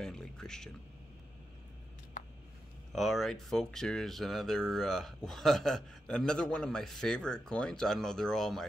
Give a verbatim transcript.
Friendly Christian. All right, folks, here's another uh, another one of my favorite coins. I don't know, they're all my